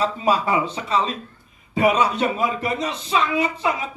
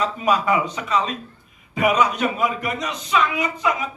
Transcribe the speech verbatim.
mahal sekali, darah yang harganya sangat-sangat